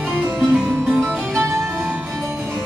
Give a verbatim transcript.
(no speech)